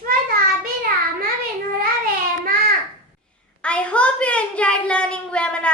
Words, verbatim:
Swada, Birama, Vinura, Vema. I hope you enjoyed learning Vemana.